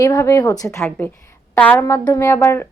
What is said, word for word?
এইভাবেই হচ্ছে থাকবে। তার মাধ্যমে আবার